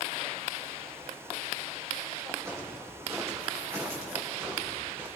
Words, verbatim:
(no speech)